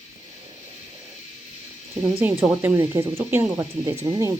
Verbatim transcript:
지금 선생님 저것 때문에 계속 쫓기는 것 같은데 지금 선생님